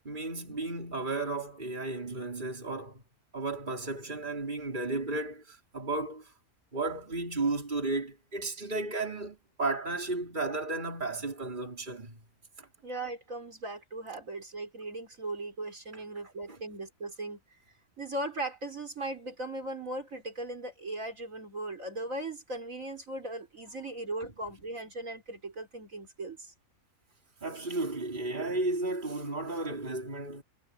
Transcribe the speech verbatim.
means being aware of A I influences or our perception and being deliberate about what we choose to rate. It's like an partnership rather than a passive consumption. Yeah, it comes back to habits like reading slowly, questioning, reflecting, discussing. These all practices might become even more critical in the A I driven world. Otherwise, convenience would uh, easily erode comprehension and critical thinking skills. Absolutely. A I is a tool, not a replacement